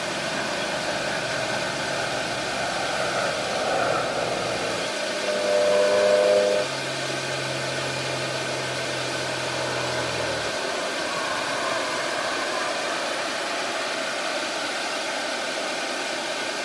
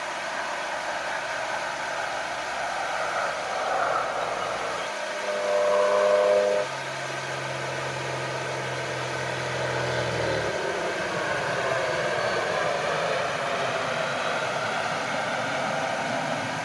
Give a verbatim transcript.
(no speech)